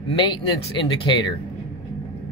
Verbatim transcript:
Maintenance indicator.